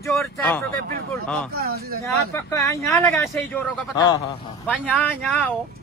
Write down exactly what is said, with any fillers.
जोर ट्रैक्टर के बिल्कुल यहाँ पक्का यहाँ लगा सही जोरों का पता। हाँ हाँ हाँ यहाँ यहाँ हो